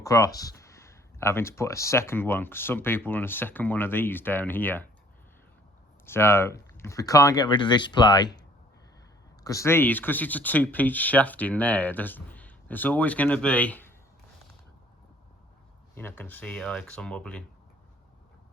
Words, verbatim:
across, having to put a second one, because some people run a second one of these down here. So if we can't get rid of this play, because these, because it's a two-piece shaft in there, there's there's always going to be, you're not going to see it because I'm wobbling.